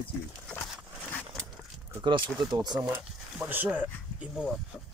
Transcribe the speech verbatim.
Как раз вот эта вот самая большая и была